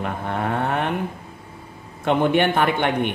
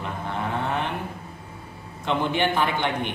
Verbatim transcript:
Pelan. Kemudian tarik lagi.